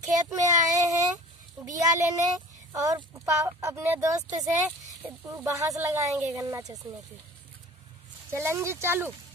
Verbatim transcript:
खेत में आए हैं बिया लेने और अपने दोस्त से बांस लगाएंगे गन्ना चूसने की। चैलेंज चालू।